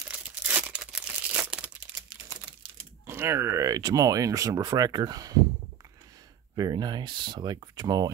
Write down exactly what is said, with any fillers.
All right, Jamal Anderson refractor. Very nice. I like Jamal